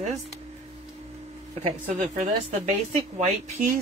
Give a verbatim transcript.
Okay, so the, for this, the basic white piece